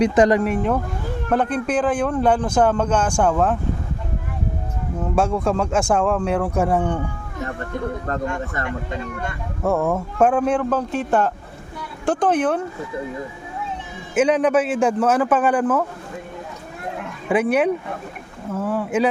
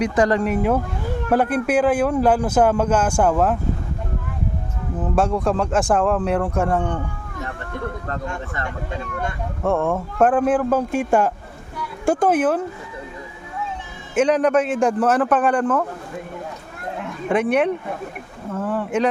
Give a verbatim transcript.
Pinta lang ninyo. Malaking pera yun, lalo sa mag-aasawa. Bago ka mag-asawa, meron ka ng... Dapat dito, bago mag-asawa, magtanong muna. Oo, para meron bang kita. Totoo yun? Totoo yun. Ilan na ba yung edad mo? Ano pangalan mo? Reniel? Ah, ilan?